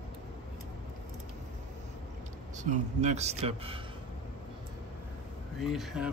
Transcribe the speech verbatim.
So next step, we have